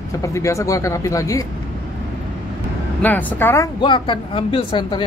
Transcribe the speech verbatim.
Seperti biasa gue akan rapin lagi. Nah sekarang gue akan ambil senternya